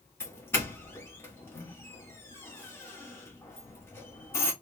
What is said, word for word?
(no speech)